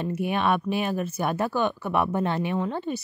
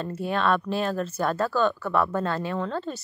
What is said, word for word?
बन गए हैं। आपने अगर ज़्यादा कबाब बनाने हो ना तो